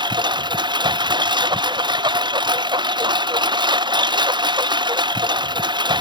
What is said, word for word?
(no speech)